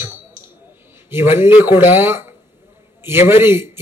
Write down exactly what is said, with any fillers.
ఇవన్నీ కూడా ఎవరి